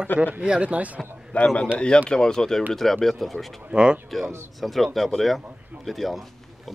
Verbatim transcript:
Det är jävligt nice. Nej, men egentligen var det så att jag gjorde träbeten först. Ja. Och, sen tröttnade jag på det lite grann.